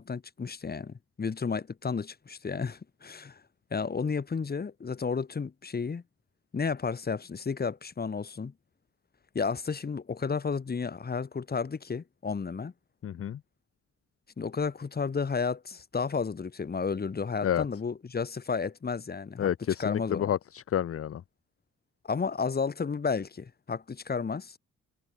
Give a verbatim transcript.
çıkmıştı yani. Wiltermite'lıktan da çıkmıştı yani. Yani onu yapınca zaten orada tüm şeyi ne yaparsa yapsın istediği kadar pişman olsun. Ya aslında şimdi o kadar fazla dünya hayat kurtardı ki Omni-Man. Hı hı. Şimdi o kadar kurtardığı hayat daha fazladır yüksek ihtimal öldürdüğü hayattan da Evet. bu justify etmez yani. Evet, Haklı çıkarmaz kesinlikle bu onu. haklı çıkarmıyor adam. Ama azaltır mı belki. Haklı çıkarmaz.